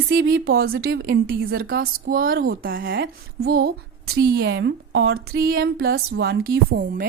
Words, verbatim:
किसी भी positive integer का स्क्वायर होता है वो थ्री एम और थ्री एम प्लस वन की फॉर्म में